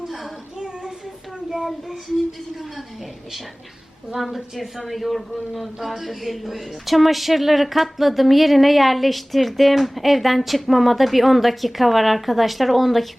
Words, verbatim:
Yine nefesim geldi. Gelmiş anne. Uzandıkça insana yorgunluğu daha da belli oluyor. Çamaşırları katladım, yerine yerleştirdim. Evden çıkmama da bir on dakika var arkadaşlar. on dakika